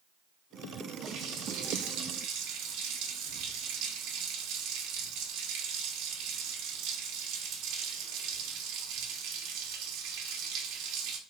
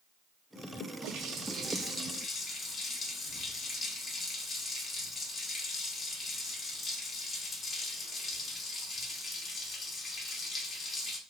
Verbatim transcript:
(no speech)